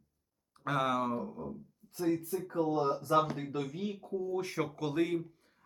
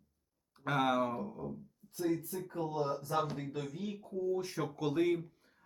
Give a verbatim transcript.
цей цикл завжди й до віку, що коли